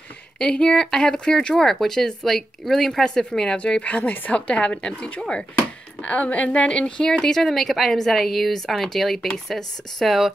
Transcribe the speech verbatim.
And here I have a clear drawer, which is like really impressive for me, and I was very proud of myself to have an empty drawer. Um, and then in here, these are the makeup items that I use on a daily basis. So